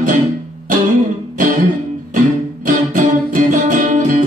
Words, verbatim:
(no speech)